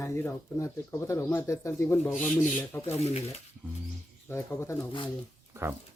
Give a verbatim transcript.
อยู่ดอกก็น่าจะเขาพัฒนาออกมาแต่ตามจริงคนบอกว่ามือนี่แหละเขาไปเอามือนี่แหละแต่เขาพัฒนาออกมาอยู่ครับ